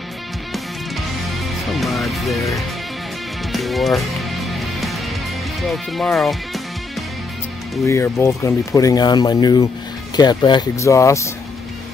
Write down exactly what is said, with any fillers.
Some mods there. Door. So tomorrow we are both going to be putting on my new Catback exhaust.